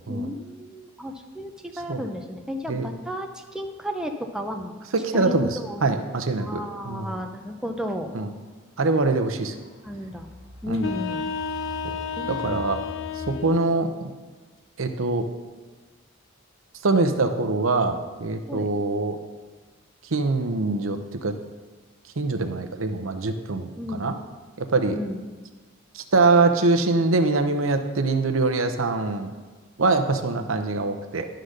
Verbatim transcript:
うん。あ、そういう違いあるんですね。え、じゃあ、バターチキンカレーとかはそれ北だと思います。はい、間違いなく。ああ、なるほど。うん。あれはあれで美味しいですよ。なんだ。うん。だから、そこの、えっと、勤めてた頃は、えっと、近所っていうか、近所でもないか、でもまあじゅっぷんかな。やっぱり、北中心で南もやってるインド料理屋さんはやっぱそんな感じが多くて、